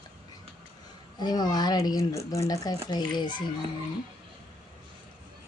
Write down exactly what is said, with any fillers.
అది మా వారు అడిగిండ్రు దొండకాయ ఫ్రై చేసి మమ్మీ